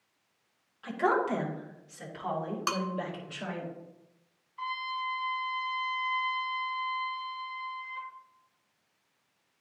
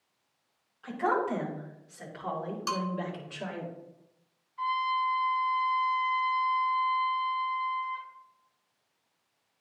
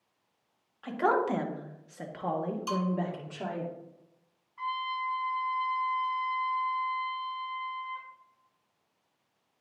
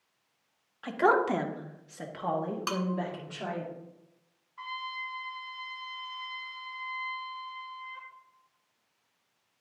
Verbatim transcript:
"I got them," said Polly, running back in triumph.